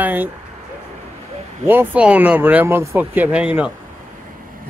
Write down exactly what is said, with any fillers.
One phone number, that motherfucker kept hanging up.